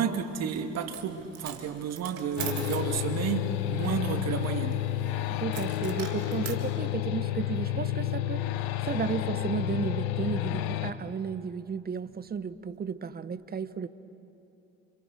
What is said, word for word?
que tu n'aies pas trop, enfin, tu aies un besoin de, d'heures de sommeil moindre que la moyenne. Oui, parce que je comprends tout à fait effectivement ce que tu dis. Je pense que ça peut, ça varie forcément d'un individu A à un individu B en fonction de beaucoup de paramètres, car il faut le